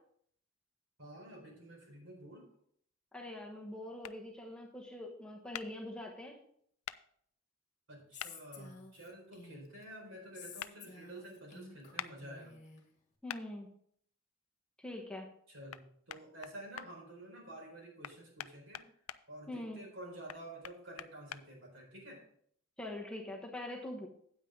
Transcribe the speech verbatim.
हाँ अभी तो मैं फ्री हूँ, बोल। अरे यार मैं बोर हो रही थी, चलना कुछ अ, पहेलियां बुझाते हैं। अच्छा, Stop चल तो it. खेलते हैं यार, मैं तो कहता हूँ चल रिडल्स Stop एंड पजल्स खेलते हैं, मजा आएगा। incorporated. हम्म। ठीक है। चल, तो ऐसा है ना, हम दोनों ना बारी बारी क्वेश्चंस पूछेंगे और देखते हम्म। हैं कौन ज्यादा मतलब करेक्ट आंसर दे पाता है, ठीक है। चल ठीक है, तो पहले तू पूछ।